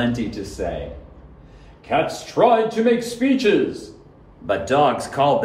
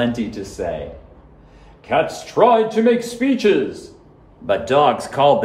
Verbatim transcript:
plenty to say. Cats tried to make speeches, but dogs called